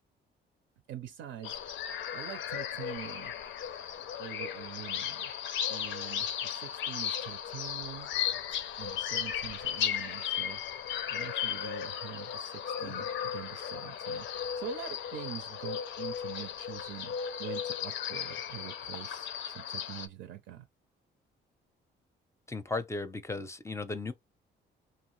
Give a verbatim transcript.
And besides, I like titanium over aluminum. And the sixteen is titanium, and the seventeen is aluminum. So I'd actually rather have the sixteen than the seventeen. So a lot of things go into me choosing when to upgrade or replace some technology that I got. Part there because, you know, the new